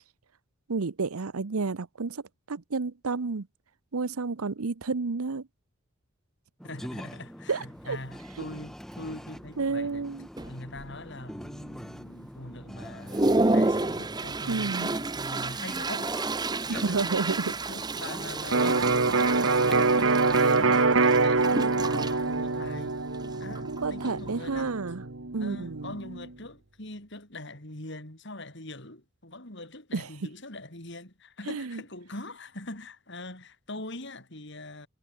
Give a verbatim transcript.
Nghỉ đẻ ở nhà đọc cuốn sách Tác Nhân Tâm, mua xong còn y thinh á. À, tôi tôi tôi thấy cũng vậy đấy. Ừ. Người ta nói là phụ nữ mà bé xong Ừ. là thay đổi là là là là là là trẻ ra hơn so với phụ nữ thai. À, Cũng có có nhiều thể người ha. lắm. Ừ. À, có nhiều người trước khi trước đẻ thì hiền, sau đẻ thì dữ. Còn có nhiều người trước đẻ thì dữ, sau đẻ thì hiền. Cũng có. À, tôi á, thì à,